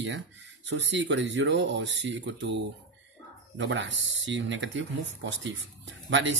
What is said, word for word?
ya. So C equal to zero or C equal to dua belas. C negative, move positive. But they